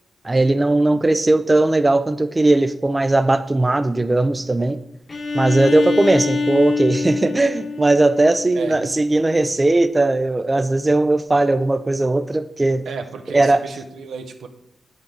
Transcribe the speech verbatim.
Aí ele não, não cresceu tão legal quanto eu queria, ele ficou mais abatumado, digamos, também. Mas uh, deu para comer, assim, ficou ok. Mas até assim, na, É, seguindo receita, eu, às vezes eu, eu falho alguma coisa ou outra, porque é, porque era. substituir leite por